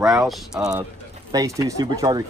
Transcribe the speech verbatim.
Roush uh, Phase two Supercharger